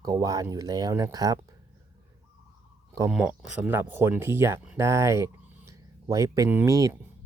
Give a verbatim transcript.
กวาลอยู่แล้วนะครับก็เหมาะสำหรับคนที่อยากได้ไว้เป็นมีด